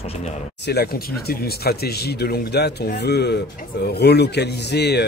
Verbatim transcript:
En général. C'est la continuité d'une stratégie de longue date. On veut euh, relocaliser